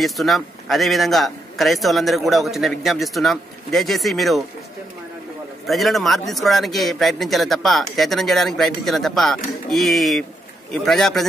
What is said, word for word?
చేస్తున్నాం. అదేవిధంగా క్రైస్తవులందరూ కూడా ఒక చిన్న విజ్ఞప్తి చేస్తున్నాం. దయచేసి మీరు ప్రజలను మార్పు తీసుకోవడానికి ప్రయత్నించాలి తప్ప, చైతన్యం చేయడానికి ప్రయత్నించాలి తప్ప ఈ ప్రజా